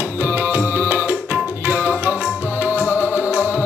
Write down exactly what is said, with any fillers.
(no speech)